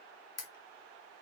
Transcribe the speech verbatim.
(no speech)